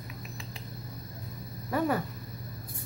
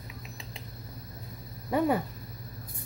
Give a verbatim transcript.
Mama.